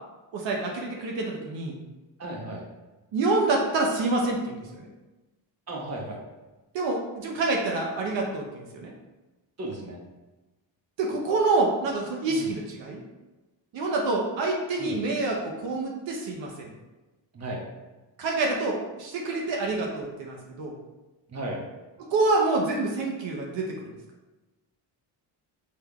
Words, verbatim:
抑えて諦めてくれてた時に、はいはい、日本だったらすいませんって言うんですよね。あ、はいはい。でも海外行ったらありがとうって言うんですよね。そうですね。でここのなんかその意識の違い、日本だと相手に迷惑を被ってすいません、はい、海外だとしてくれてありがとうってなんですけど、はい、ここはもう全部センキューが出てくるんですか？